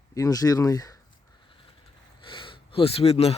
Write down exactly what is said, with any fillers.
інжирний. Ось видно